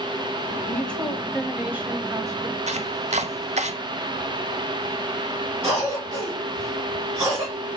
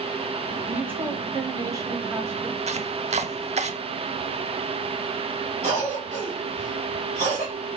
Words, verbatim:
Mutual divination constant.